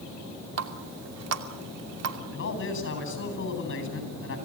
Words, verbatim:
And all this, now I was so full of amazement